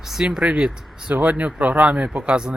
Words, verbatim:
Всім привіт! Сьогодні в програмі показаний